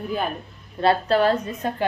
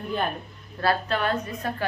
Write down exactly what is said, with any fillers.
घरी आलो. रात वाजले सकाळ.